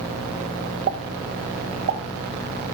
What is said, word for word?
(no speech)